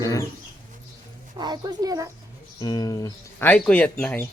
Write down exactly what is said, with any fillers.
ऐकूच नाही ना. ऐकू येत नाही.